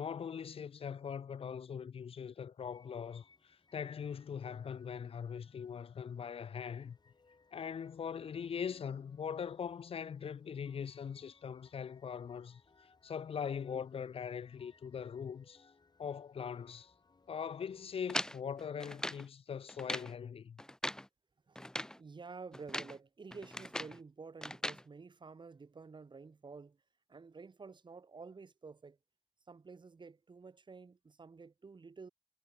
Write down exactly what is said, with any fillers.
not only saves effort but also reduces the crop loss that used to happen when harvesting was done by a hand. And for irrigation, water pumps and drip irrigation systems help farmers supply water directly to the roots of plants, uh, which saves water and keeps the soil healthy. Yeah, brother, like irrigation is very important because many farmers depend on rainfall, and rainfall is not always perfect. Some places get too much rain, some get too little.